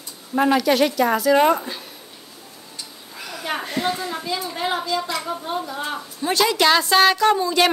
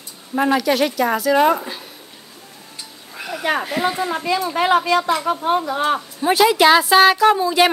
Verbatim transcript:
mà nó cho sẽ trả xí đó trả cái lúc cái mà biết một cái là biết tao có phong được không muốn sẽ trả xa có mua dây